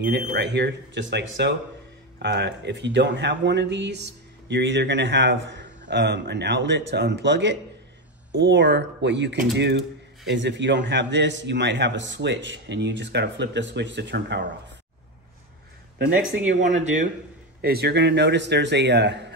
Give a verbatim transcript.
unit right here, just like so. Uh, if you don't have one of these, you're either gonna have um, an outlet to unplug it, or what you can do is if you don't have this, you might have a switch and you just gotta flip the switch to turn power off. The next thing you wanna do is you're gonna notice there's a, uh,